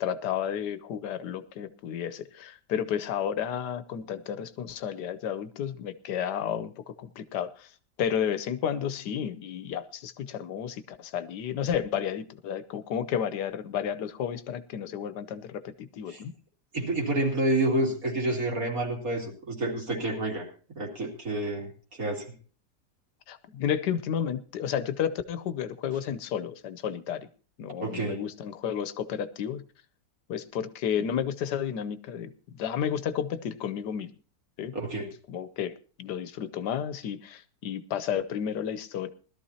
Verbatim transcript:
trataba de jugar lo que pudiese. Pero pues ahora con tantas responsabilidades de adultos me queda un poco complicado. Pero de vez en cuando sí, y a veces escuchar música, salir, no sé, variadito, o sea, como, como que variar, variar los hobbies para que no se vuelvan tan repetitivos, ¿no? Y, y por ejemplo, de videojuegos, es que yo soy re malo para eso. ¿Usted, usted qué juega? ¿Qué, qué, qué hace? Mira que últimamente, o sea, yo trato de jugar juegos en solo, o sea, en solitario. No, Ok. no me gustan juegos cooperativos, pues porque no me gusta esa dinámica de, ah, me gusta competir conmigo mismo, ¿sí? Ok. Es como que lo disfruto más y, y pasar primero la historia.